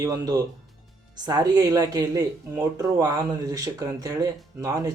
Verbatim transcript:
ಈ ಒಂದು ಸಾರಿಗೆ ಇಲಾಖೆಯಲ್ಲಿ ಮೋಟ್ರು ವಾಹನ ನಿರೀಕ್ಷಕರು ಅಂತೇಳಿ ನಾನ್